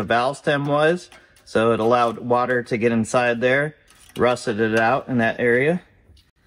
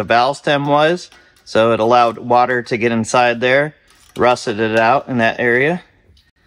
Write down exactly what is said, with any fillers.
the valve stem was. So it allowed water to get inside there, rusted it out in that area.